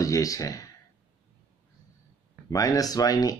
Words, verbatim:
જે છે માઇનસ વાયની